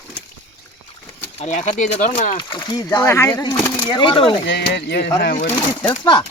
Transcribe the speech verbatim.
আরে একা দিয়ে যা ধরো না কি যা এই তো এই এই হ্যাঁ ওই কি সেলস পা